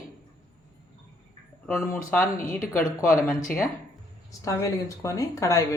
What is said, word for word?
రెండు మూడు సార్లు నీట్గా కడుక్కోవాలి మంచిగా. స్టవ్ వెలిగించుకొని కడాయి